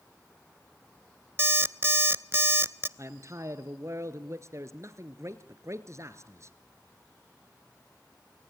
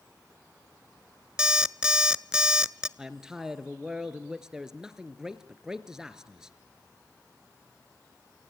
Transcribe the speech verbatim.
I am tired of a world in which there is nothing great but great disasters.